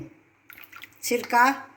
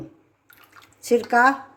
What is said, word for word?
छिलका